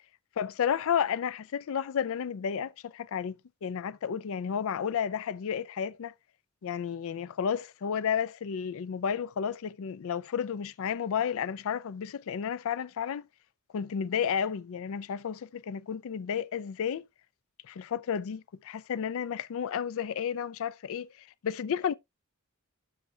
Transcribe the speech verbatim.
فبصراحة أنا حسّيت للحظة إن أنا متضايقة مش هاضحك عليكِ، يعني قعدت أقول يعني هو معقولة ده ح دي بقت حياتنا؟ يعني يعني خلاص هو ده بس ال الموبايل وخلاص، لكن لو فرض ومش معايا موبايل أنا مش هاعرف أتبسط، لإن أنا فعلًا، فعلًا كنت متضايقة أوي، يعني أنا مش عارفة أوصف لِك أنا كنت متضايقة إزاي في الفترة دي، كنت حاسة إن أنا مخنوقة وزهقانة ومش عارفة إيه، بس دي خل